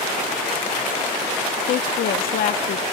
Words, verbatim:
This feels like it.